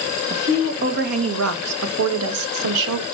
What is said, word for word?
A few overhanging rocks afforded us some shelter.